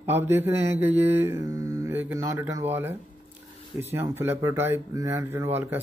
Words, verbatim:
आप देख रहे हैं कि ये एक नॉन रिटर्न वॉल है। इसे हम flapper type non return wall का